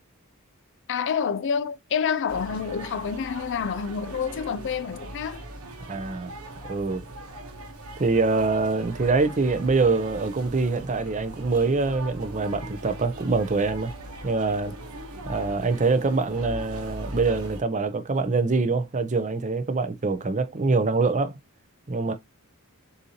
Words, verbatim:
À em ở riêng, em đang học ở Hà Nội, học với nhà hay làm ở Hà Nội thôi chứ còn quê em ở chỗ khác. À, ừ. Thì ờ, thì đấy thì bây giờ ở công ty hiện tại thì anh cũng mới ờ, nhận một vài bạn thực tập á, cũng bằng tuổi em á. Nhưng mà ờ, anh thấy là các bạn ờ, bây giờ người ta bảo là có các bạn Gen Z đúng không? Ra trường anh thấy các bạn kiểu cảm giác cũng nhiều năng lượng lắm. Nhưng mà